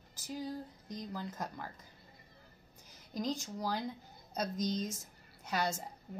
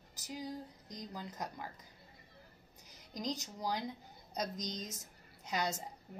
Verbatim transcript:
to the one cup mark. And each one of these has